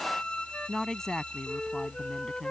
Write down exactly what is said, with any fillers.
"Not exactly," replied the mendicant.